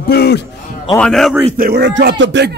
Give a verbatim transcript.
boot on everything. We're gonna drop the big